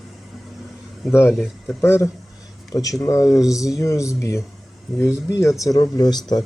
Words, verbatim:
Далі, тепер починаю з ю ес бі. ю ес бі я це роблю ось так.